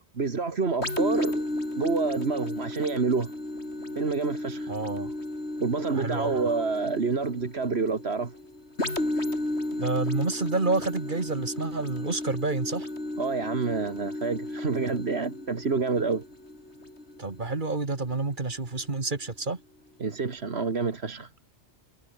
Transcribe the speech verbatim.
بيزرعوا فيهم افكار جوه دماغهم عشان يعملوها. فيلم جامد فشخ. اه والبطل بتاعه ليوناردو دي كابريو لو تعرفه. ده الممثل ده اللي هو خد الجايزه اللي اسمها الاوسكار باين صح؟ اه يا عم ده فاجر بجد يعني تمثيله جامد قوي. طب حلو قوي ده. طب انا ممكن اشوفه. اسمه انسبشن صح؟ انسبشن اه جامد فشخ.